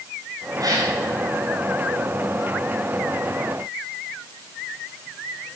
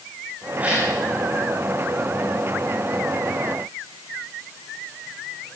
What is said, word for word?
(no speech)